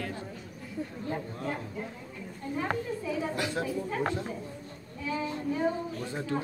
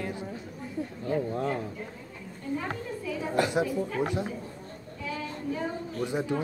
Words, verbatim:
Oh, wow. I'm happy to say that what's that for? What's that? And no, what's that doing?